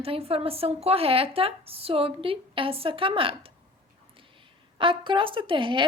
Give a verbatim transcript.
a informação correta sobre essa camada. A crosta terrestre